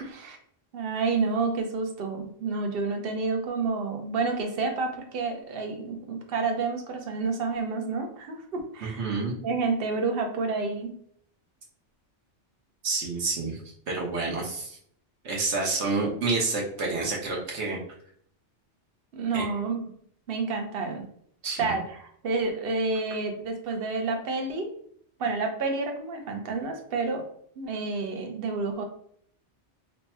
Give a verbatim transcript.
Ay, no, qué susto. No, yo no he tenido como, bueno, que sepa, porque hay caras vemos, corazones no sabemos, ¿no? Hay gente bruja por ahí. Sí, sí, pero bueno, esas son mis experiencias, creo que eh, No, me encantaron. O sea, sí. eh, eh, después de ver la peli, bueno, la peli era como de fantasmas, pero eh, de brujo